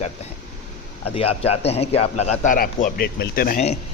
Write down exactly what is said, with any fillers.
करते हैं। यदि आप चाहते हैं कि आप लगातार आपको अपडेट मिलते रहें